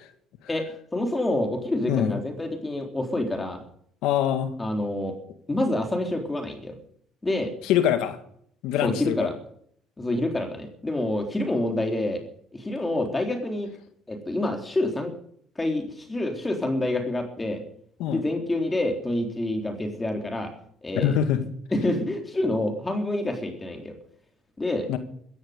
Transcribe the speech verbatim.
え、そもそも起きる時間がうん。全体的に遅いから、ああ、あの、まず朝飯を食わないんだよ。で、昼からか。ブラそう、ンチする。昼から。そう、昼からだね。でも、昼も問題で、昼も大学に、えっと、今、週さんかい、週、週さん大学があって、で、うん。全休にで土日が別であるから、えー週の半分以下しか行ってないんだよ。なで、